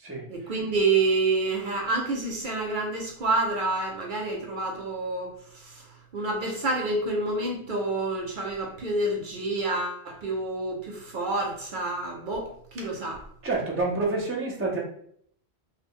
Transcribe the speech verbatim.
Sì. E quindi eh, anche se sei una grande squadra e magari hai trovato un avversario che in quel momento aveva più energia, più, più forza, boh, chi lo sa. Certo, da un professionista ti